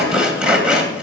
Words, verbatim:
(no speech)